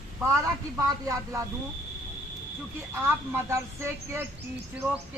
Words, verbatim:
बारह की बात याद दिला दूं, क्योंकि आप मदरसे के टीचरों के